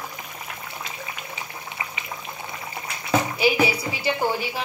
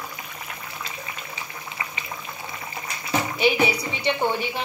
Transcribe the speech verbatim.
এই রেসিপিটা তৈরি